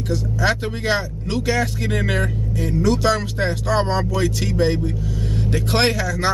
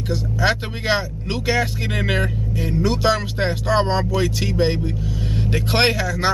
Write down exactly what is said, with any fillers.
Because after we got new gasket in there and new thermostat, start my boy T, baby, the clay has not